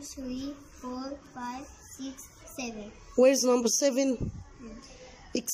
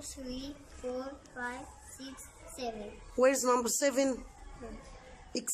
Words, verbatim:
Three, four, five, six, seven. Where's number seven?